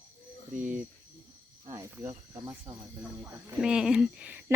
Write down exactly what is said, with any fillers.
ดีอ้ายเพื่อกำมาซอยเป็นเลยแม่น